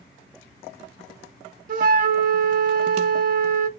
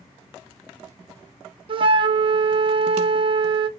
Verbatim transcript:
(no speech)